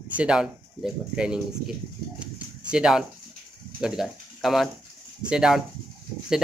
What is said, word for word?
Sit down. देखो training इसकी. Sit down. Good girl. Come on. Sit down. Sit down.